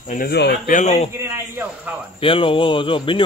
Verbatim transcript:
અને જો પેલો પેલો ઓળો જો બન્યો